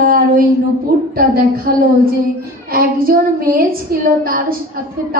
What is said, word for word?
আর ওই নুপুরটা দেখালো যে একজন মেয়ে ছিল তার সাথে